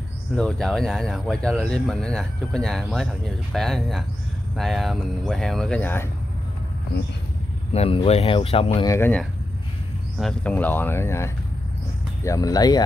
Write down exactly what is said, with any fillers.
Hello, chào cả nhà nha, quay trở lại clip mình nữa nha. Chúc cả nhà mới thật nhiều sức khỏe nha. Nay mình quay heo nữa cả nhà. Nay mình quay heo xong rồi nha cả nhà. Ở trong lò này cả nhà. Giờ mình lấy